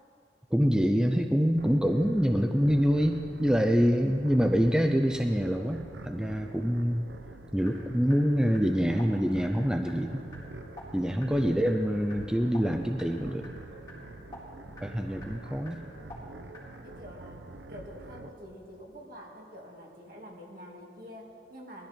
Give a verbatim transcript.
Cũng vậy, em thấy cũng cũng cũng nhưng mà nó cũng vui vui, với lại nhưng mà bị cái kiểu đi xa nhà là quá, thành ra cũng nhiều lúc cũng muốn ờ, về nhà nhưng mà về nhà em không làm được gì, về nhà không có gì để em ờ, kiểu đi làm kiếm tiền còn được, phải thành ra cũng khó. Cái kiểu là kiểu tuổi thơ của chị thì chị cũng vất vả theo kiểu là chị phải làm việc nhà này kia, nhưng mà